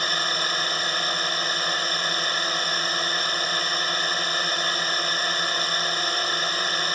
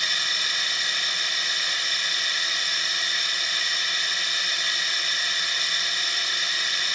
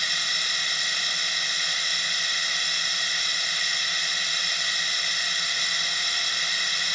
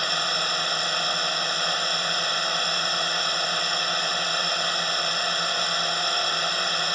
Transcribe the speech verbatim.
(no speech)